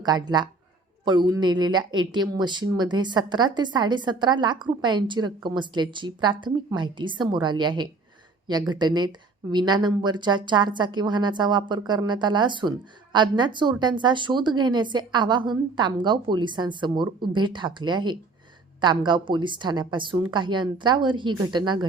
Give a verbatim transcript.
काढला. पळवून नेलेल्या A T M मशीनमध्ये सतरा ते साडेसतरा लाख रुपयांची रक्कम असल्याची प्राथमिक माहिती समोर आली आहे. या घटनेत विना नंबरच्या चारचाकी वाहनाचा वापर करण्यात आला असून अज्ञात चोरट्यांचा शोध घेण्याचे आवाहन तामगाव पोलिसांसमोर उभे ठाकले आहे. तामगाव पोलीस ठाण्यापासून काही अंतरावर ही घटना घडली.